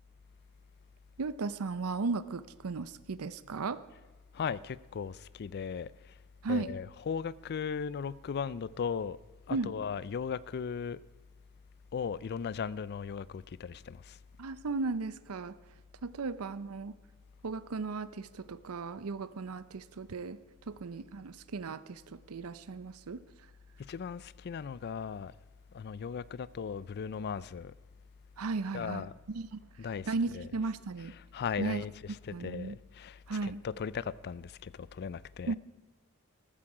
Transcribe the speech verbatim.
ゆうたさんは音楽聴くの好きですか？はい、結構好きで、はい。えー邦楽のロックバンドと、あとうん。は洋楽を、いろんなジャンルの洋楽を聴いたりしてます。あ、そうなんですか。例えば、あの、邦楽のアーティストとか、洋楽のアーティストで、特にあの好きなアーティストっていらっしゃいます？一番好きなのが、あの洋楽だとブルーノ・マーズはいはいはがい。ね、大好来日してきで、ましたね。はい、ね、来日してしてましたね。て、チケッはい。ト取りたかったんですけど、取れなくて、うん。